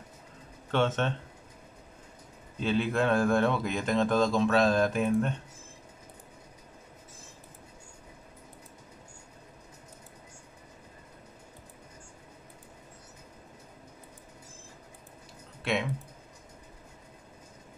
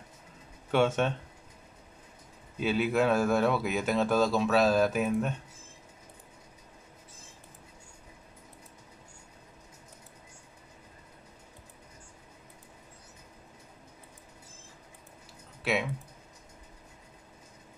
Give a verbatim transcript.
cosas. Y el icono de Dora, porque yo tengo todo comprado de la tienda. Ok.